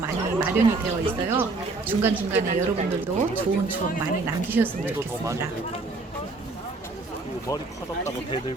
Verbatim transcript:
많이 마련이 되어 있어요. 중간중간에 여러분들도 좋은 추억 많이 남기셨으면 좋겠습니다. 머리 커졌다고 대들고